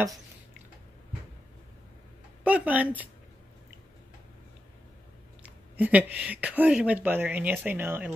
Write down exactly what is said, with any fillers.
Both ones. Coated with butter, and yes, I know. I